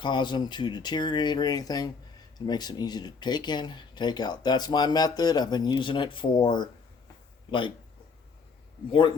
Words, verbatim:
cause them to deteriorate or anything. It makes them easy to take in, take out. That's my method. I've been using it for like more